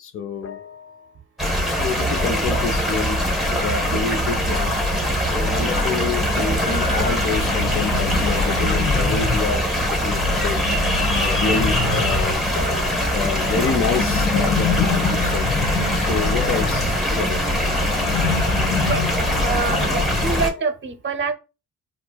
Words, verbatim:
So basically content is very uh, very good thing. So whenever we see all those content that we are getting in travel vlogs, it is very uh, really uh, uh, very nice part of my research. So what else? Sorry. Uh, I feel that uh, people are